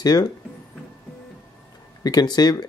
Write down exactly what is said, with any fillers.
Here we can save